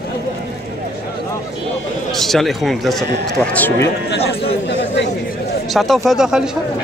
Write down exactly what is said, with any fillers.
شتا الاخوان بدات تنقط واحد شويه. شعطاو في هذا خالي شحال؟